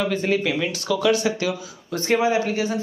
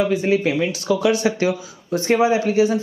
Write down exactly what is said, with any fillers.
आप easily payments को कर सकते हो। उसके बाद एप्लीकेशन